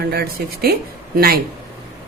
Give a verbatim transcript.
hundred sixty-nine.